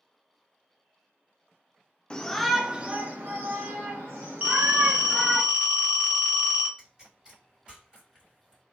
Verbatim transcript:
(no speech)